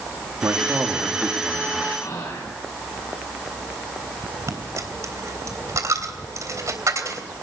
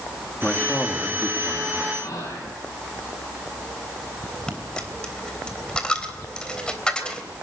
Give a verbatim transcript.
My father enters my house.